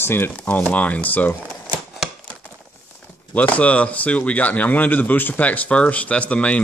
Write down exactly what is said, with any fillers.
seen it online, so let's uh see what we got in here. I'm going to do the booster packs first. That's the main